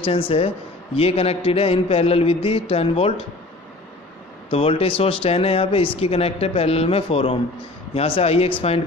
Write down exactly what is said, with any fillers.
Resistance है ये connected है in parallel with the ten volt, तो वोल्टेज सोर्स टेन है यहाँ पे, इसकी कनेक्ट है पैरेलल में फोर ओम। यहाँ से आई एक्स फाइंड